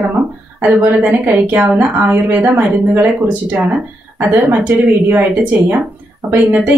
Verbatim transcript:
ക്രമം അതുപോലെ തന്നെ കഴിക്കാവുന്ന ആയുർവേദ മരുന്നുകളെ കുറിച്ചിട്ടാണ്. അത് മറ്റൊരു വീഡിയോ ആയിട്ട് ചെയ്യാം. അപ്പോൾ ഇന്നത്തെ